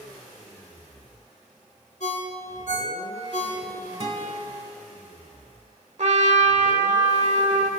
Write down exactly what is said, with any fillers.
(no speech)